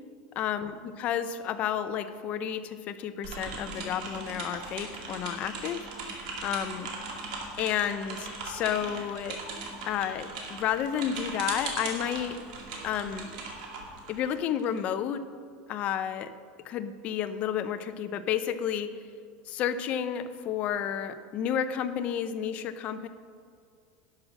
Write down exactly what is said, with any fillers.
Um, because about like forty to fifty percent of the jobs on there are fake or not active. Um, and so uh, rather than do that, I might, um, if you're looking remote, uh, it could be a little bit more tricky, but basically searching for newer companies, niche companies,